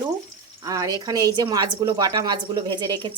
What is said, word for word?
আর এখানে এই যে মাছগুলো বাটা মাছগুলো ভেজে রেখেছি।